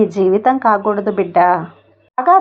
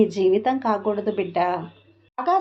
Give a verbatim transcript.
నీ జీవితం కాకూడదు బిడ్డ. బాగా